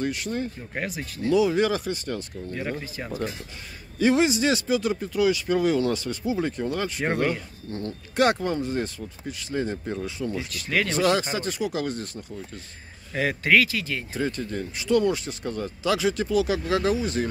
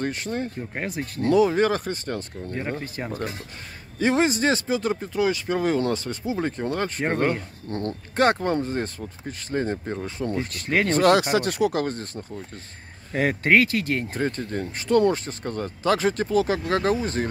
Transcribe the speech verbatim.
Язычный, язычный, но вера христианская у них, вера да? христианская. Понятно. И вы здесь, Петр Петрович, впервые у нас в республике, у Нальчика, впервые. Да? Как вам здесь, вот впечатление первое, что можете впечатление сказать? А, кстати, хорошее. Сколько вы здесь находитесь? Э, третий день. Третий день. Что можете сказать? Так же тепло, как в Гагаузии?